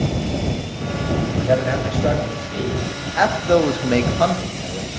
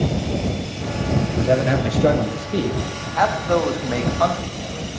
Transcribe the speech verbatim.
He doesn't have to struggle with speed. Ask those who make fun of him.